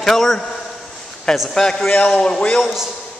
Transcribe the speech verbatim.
color. Has the factory alloy wheels.